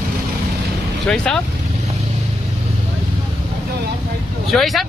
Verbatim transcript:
Show you some? Show you some?